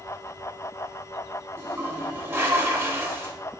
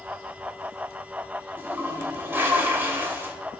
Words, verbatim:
(no speech)